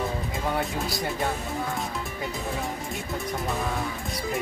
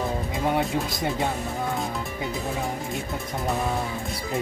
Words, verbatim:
So, may mga jokes niya dyan, mga pwede ko lang iikot sa mga spray.